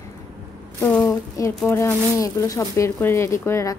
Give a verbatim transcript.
তো এরপরে আমি এগুলো সব বের করে রেডি করে রাখ